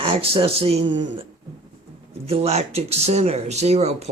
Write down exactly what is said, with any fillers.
accessing galactic center, zero point.